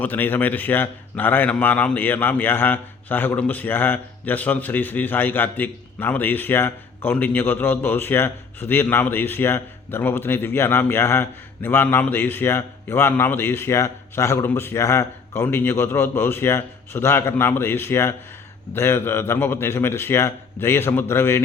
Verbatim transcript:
भूतनैसमेतस्य नारायणम्मानां नयनां यः सह कुटुम्बस्य जस्वंत श्री श्री साई कार्तिक नामधेयस्य कौंडिन्यगोत्रोद्भवस्य सुधीर नामधेयस्य धर्मपत्नी दिव्यानां यः निवान् नामधेयस्य यवान् नामधेयस्य सह कुटुम्बस्य कौंडिन्यगोत्रोद्भवस्य सुधाकर नामधेयस्य धर्मपत्नी समेतस्य जयसमुद्रवेणी